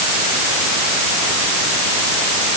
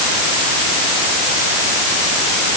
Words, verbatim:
(no speech)